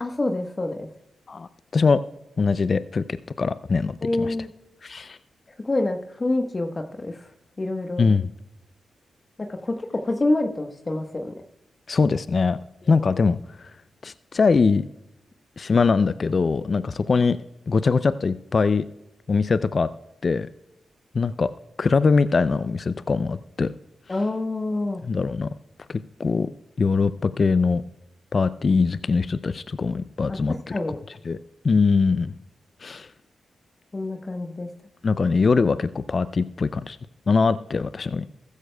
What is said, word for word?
あ、そうです、そうです。あ、私も同じでプーケットからね、乗っていきました。えーすごいなんか雰囲気良かったです。いろいろ。うん。なんかこう結構こじんまりとしてますよね。そうですね。なんかでも、ちっちゃい島なんだけど、なんかそこにごちゃごちゃっといっぱいお店とかあって、なんかクラブみたいなお店とかもあって、ああ、なんだろうな、結構ヨーロッパ系のパーティー好きの人たちとかもいっぱいあ、集まってる感確かに、じで。うん。そんな感じでした。なんかね、夜は結構パーティーっぽい感じだなーって私の